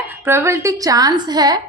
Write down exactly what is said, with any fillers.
probability chance है